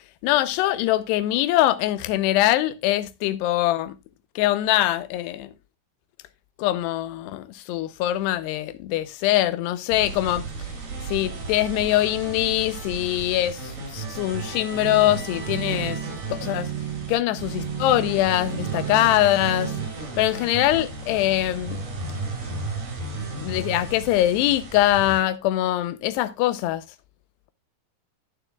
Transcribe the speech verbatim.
No, yo lo que miro en general es tipo, ¿qué onda? Eh, como su forma de, de ser, no sé, como si es medio indie, si es un gimbro, si tienes cosas, ¿qué onda sus historias destacadas? Pero en general, eh, ¿a qué se dedica? Como esas cosas.